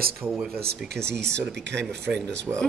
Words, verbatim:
call with us because he sort of became a friend as well.